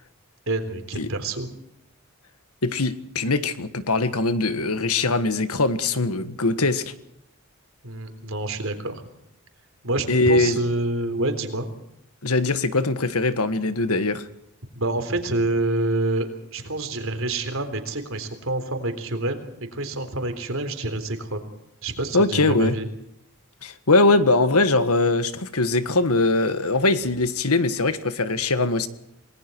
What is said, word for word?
Ed, mais quel Et, perso. et puis, puis mec, on peut parler quand même de Reshiram et Zekrom qui sont euh, grotesques. Hmm, non, je suis d'accord. Moi, je pense. Et euh, Ouais, dis-moi. j'allais dire, c'est quoi ton préféré parmi les deux d'ailleurs? Bah, en fait, euh, je pense que je dirais Reshira, mais tu sais, quand ils sont pas en forme avec Yurem, et quand ils sont en forme avec Yurem, je dirais Zekrom. Je sais pas si t'as Ok, du même ouais. avis. Ouais, ouais, bah en vrai, genre, euh, je trouve que Zekrom, euh, en vrai, il, est il est stylé, mais c'est vrai que je préfère Reshiram aussi.